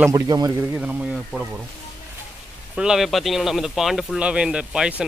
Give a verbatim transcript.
எல்லாம் பிடிக்காம இருக்கிறதுக்கு இதை நம்ம போட போகிறோம். ஃபுல்லாகவே பார்த்தீங்கன்னா நம்ம இந்த பாண்டு ஃபுல்லாகவே இந்த பாய்சன்